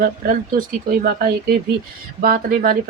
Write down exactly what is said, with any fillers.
परंतु उसकी कोई माँ का एक भी बात नहीं मानी।